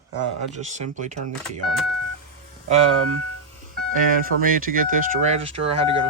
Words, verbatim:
uh, I just simply turn the key on. Um, and for me to get this to register, I had to go to